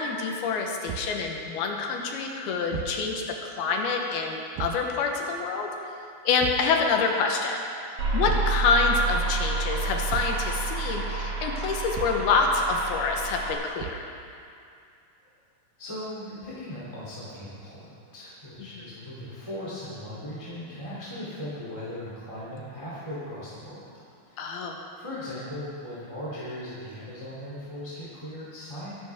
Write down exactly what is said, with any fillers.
Deforestation in one country could change the climate in other parts of the world? And I have another question. What kinds of changes have scientists seen in places where lots of forests have been cleared? So, you're picking up on something important, which is moving forests in one region can actually affect weather and climate halfway across the world. Oh, For example, when large areas of the Amazon rainforest get cleared, scientists